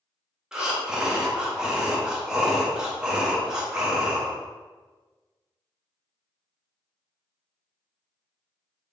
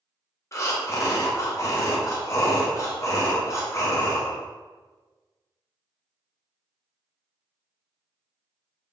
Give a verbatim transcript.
(no speech)